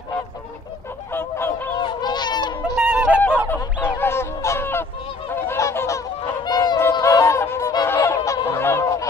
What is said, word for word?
(no speech)